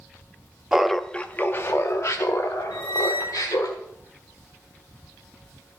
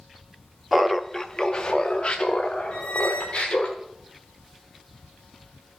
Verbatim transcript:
I don't need no fire starter. I can start.